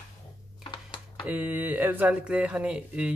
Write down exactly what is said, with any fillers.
Ee, özellikle hani e,